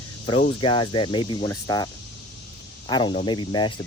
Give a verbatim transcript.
For those guys that maybe want to stop, I don't know, maybe masturbate